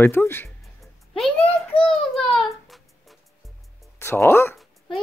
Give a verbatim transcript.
Pojtuś? Fajnego! Co?